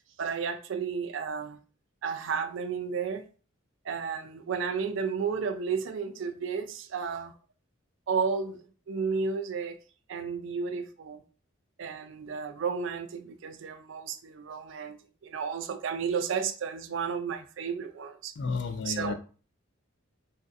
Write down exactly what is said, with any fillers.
but I actually uh, I have them in there. And when I'm in the mood of listening to this uh, old music and beautiful and uh, romantic, because they're mostly romantic. You know, also Camilo Sesto is one of my favorite ones. Oh my god. So